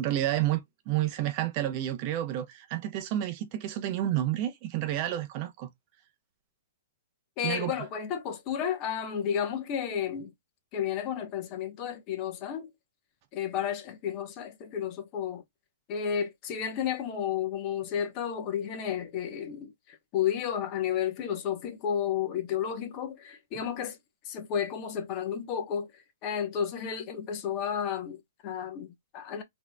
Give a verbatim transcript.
En realidad es muy, muy semejante a lo que yo creo, pero antes de eso me dijiste que eso tenía un nombre y que en realidad lo desconozco. ¿Tiene Eh, algo? Bueno, pues esta postura, am, digamos que, que viene con el pensamiento de Spinoza, eh, Baruch Spinoza, este filósofo, eh, si bien tenía como, como ciertos orígenes eh, judíos a nivel filosófico y teológico, digamos que s- se fue como separando un poco, eh, entonces él empezó a, a, a